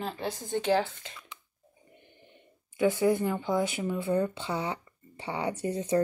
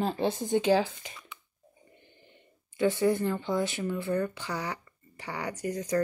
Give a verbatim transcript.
This is a gift. This is nail polish remover plat pads. These are thirty.